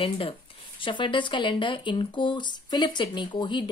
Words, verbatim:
calendar, shepherd's calendar इनको Philip Sidney को ही